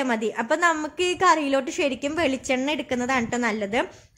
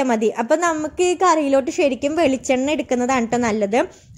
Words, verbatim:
മതി. അപ്പം നമുക്ക് ഈ കറിയിലോട്ട് ശരിക്കും വെളിച്ചെണ്ണ എടുക്കുന്നതാണ് കേട്ടോ നല്ലത്.